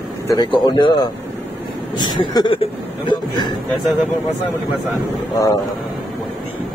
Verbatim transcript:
Kita rekod owner lah. Memang okey. Biasa siapa pasang boleh pasang. Haa.